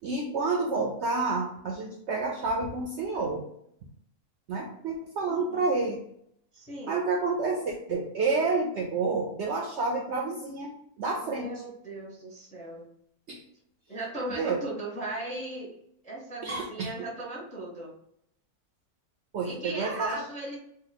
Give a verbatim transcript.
E quando voltar, a gente pega a chave com o senhor, né? Meio que falando para ele. Aí o Sim. que aconteceu? Ele pegou, deu a chave para a vizinha da frente, Meu Deus do céu. Já tô vendo entendeu? tudo. Vai. Essa vizinha já toma tudo. Foi, E que pegou essa errado ele.